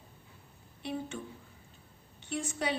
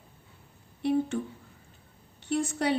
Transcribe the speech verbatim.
into q square